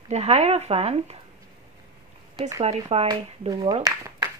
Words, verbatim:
The Hierophant. Please clarify the word.